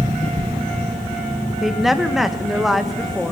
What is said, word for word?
They'd never met in their lives before.